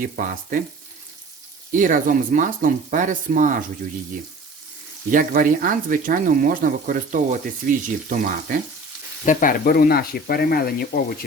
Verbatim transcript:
пасти і разом з маслом пересмажую її. Як варіант, звичайно, можна використовувати свіжі томати. Тепер беру наші перемелені овочі